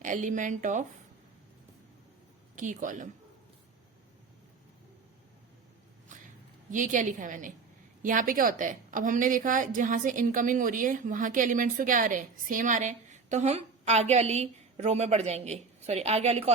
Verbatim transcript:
element of की column. ये क्या लिखा है मैंने, यहाँ पे क्या होता है, अब हमने देखा जहां से इनकमिंग हो रही है वहां के एलिमेंट्स तो क्या आ रहे हैं, सेम आ रहे हैं, तो हम आगे वाली रो में बढ़ जाएंगे, सॉरी आगे वाली